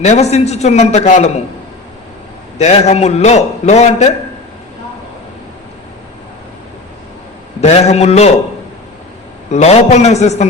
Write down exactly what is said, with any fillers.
నివసించుచున్నంత కాలము దేహముల్లో, లో అంటే దేహముల్లో లోపల నివసిస్తున్న